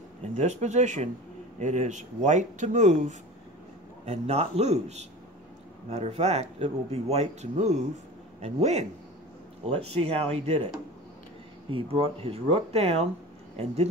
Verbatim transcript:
In this position, it is white to move and not lose. Matter of fact, it will be white to move and win. Well, let's see how he did it. He brought his rook down and didn't